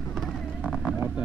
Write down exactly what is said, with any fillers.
Out there.